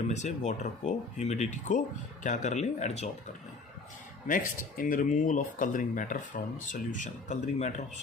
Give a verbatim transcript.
में से वाटर को, ह्यूमिडिटी को क्या कर लें, एब्जॉर्ब कर लें। Next, in removal of colouring matter from solution, colouring matter